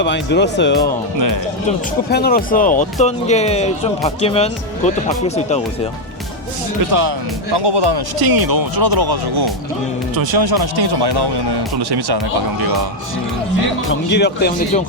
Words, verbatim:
많이 늘었어요. 네. 좀 축구 팬으로서 어떤 게 좀 바뀌면 그것도 바뀔 수 있다고 보세요? 일단 딴 거보다는 슈팅이 너무 줄어들어가지고 음. 좀 시원시원한 슈팅이 좀 많이 나오면 좀 더 재밌지 않을까, 경기가. 음. 경기력 때문에 좀